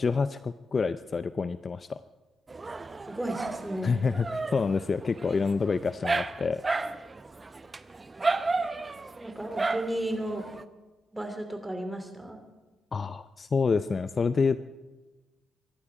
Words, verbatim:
じゅうはちカ国くらい実は旅行に行ってました。すごいですね。そうなんですよ。結構いろんなとこ行かせてもらって。なんかお気に入りの場所とかありました？あ、そうですね。それで言